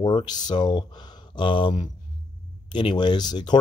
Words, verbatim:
works. So um, anyways, it